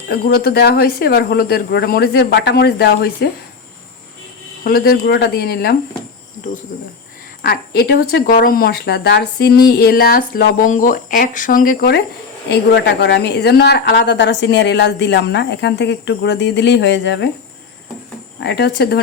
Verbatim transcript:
গুঁড়ো তো দেওয়া হয়েছে, এবার হলুদের গুঁড়োটা, মরিচের বাটা মরিচ দেওয়া হয়েছে, হলুদের গুঁড়োটা দিয়ে নিলাম। আর এটা হচ্ছে গরম মশলা, দারচিনি, এলাচ, লবঙ্গ একসঙ্গে করে এই গুঁড়োটা করা। আমি এই জন্য আর আলাদা দারচিনি আর এলাচ দিলাম না, এখান থেকে একটু গুঁড়ো দিয়ে দিলেই হয়ে যাবে। আর এটা হচ্ছে